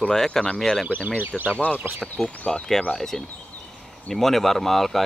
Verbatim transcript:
Tulee ekana mieleen, kun te mietitte tätä valkoista kukkaa keväisin, niin moni varmaan alkaa